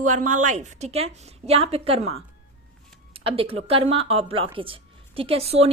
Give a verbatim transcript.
You are my life, ठीक है। यहाँ पे कर्मा, अब देख लो कर्मा और ब्लॉकेज, ठीक है। सोने